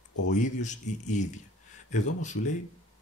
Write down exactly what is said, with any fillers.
Ο ίδιος ή η ίδια. Εδώ όμως σου λέει